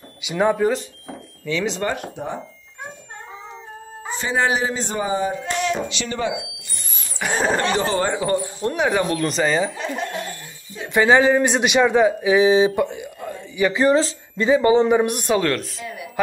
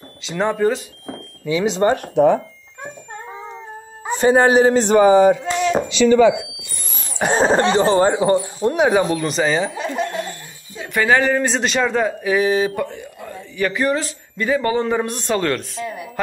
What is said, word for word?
Şimdi ne yapıyoruz? Neyimiz var daha? Fenerlerimiz var. Şimdi bak. Bir de o var. O, onu nereden buldun sen ya? Fenerlerimizi dışarıda e, yakıyoruz. Bir de balonlarımızı salıyoruz. Evet.